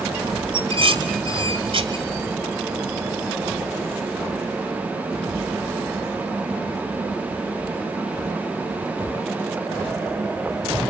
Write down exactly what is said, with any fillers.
(no speech)